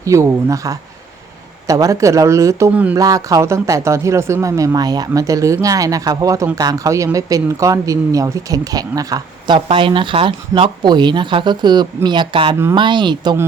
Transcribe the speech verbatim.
อยู่นะคะแต่ว่าถ้าเกิดเราลื้อตุ้มรากเขาตั้งแต่ตอนที่เราซื้อมาใหม่ๆอ่ะมันจะลื้อง่ายนะคะเพราะว่าตรงกลางเขายังไม่เป็นก้อนดินเหนียวที่แข็งๆนะคะต่อไปนะคะน็อกปุ๋ยนะคะก็คือมีอาการไหม้ตรง